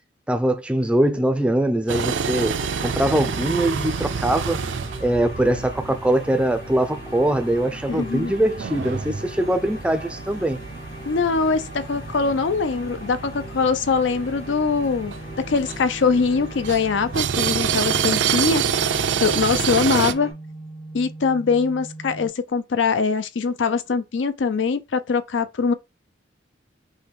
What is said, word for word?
tava, tinha uns oito, nove anos, aí você comprava algumas e trocava é, por essa Coca-Cola que era pulava corda, eu achava uhum. bem divertido. Não sei se você chegou a brincar disso também. Não, esse da Coca-Cola eu não lembro. Da Coca-Cola eu só lembro do daqueles cachorrinhos que ganhavam, que juntava tampinha. Nossa, eu amava. E também umas você comprar, é, acho que juntava as tampinhas também para trocar por uma